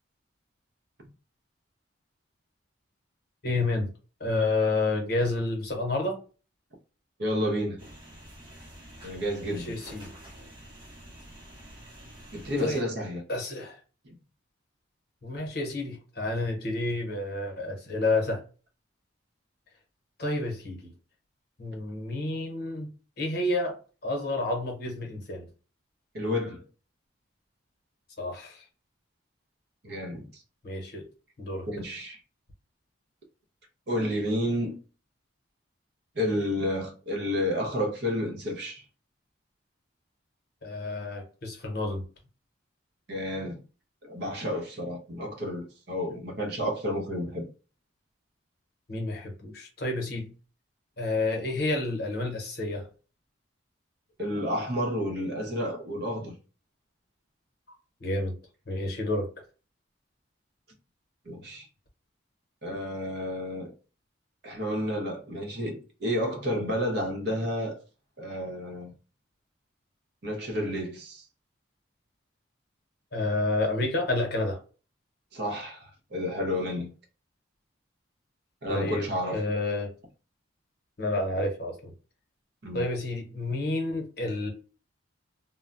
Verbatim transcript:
ايه من آه جاهز للمسابقة النهاردة؟ يلا بينا. انا جاهز ماشي جدا. يا سيدي. نبتدي بأسئلة طيب سهلة. بس ماشي يا سيدي، تعالى نبتدي بأسئلة سهلة. طيب يا سيدي، مين ايه هي أصغر عظمة في جسم الإنسان؟ الودن. صح. جامد. ماشي، دورك. ماشي. قول لي مين ال- اللي أخرج فيلم انسبشن؟ آه كريستوفر نولان. جامد. بعشقه بصراحة، من أكتر أو ما كانش أكتر مخرج بحبه. مين ما يحبوش؟ طيب يا سيدي، آه ايه هي الألوان الأساسية؟ الأحمر والأزرق والأخضر. جامد، ماشي، دورك. ماشي. آه... إحنا قلنا لأ، ماشي. إيه أكتر بلد عندها آه... ناتشرال ليكس؟ آه أمريكا؟ آه لا، كندا. صح. إيه ده، حلوة منك. أنا ما كنتش طيب أعرف. آه لا لا، أنا عارفها أصلا. طيب يا سيدي، مين